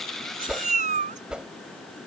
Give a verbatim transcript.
(no speech)